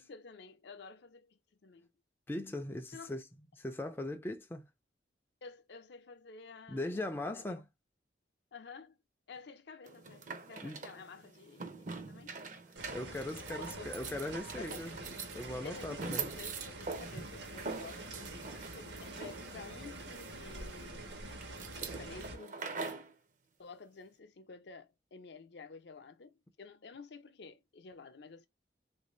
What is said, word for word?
Pizza também. Eu adoro fazer pizza também. Pizza? Você não- Você sabe fazer pizza? Eu, eu sei fazer a. Desde a massa? Aham. Eu sei de cabeça até. Quer quer a massa de pizza também? Eu quero, os- quero, os- eu quero a receita. Eu vou anotar Eu também. sei de cabeça. Você precisa um quilo de leite, coloca duzentos e cinquenta mililitros de água gelada. Eu não, eu não sei por que gelada, mas eu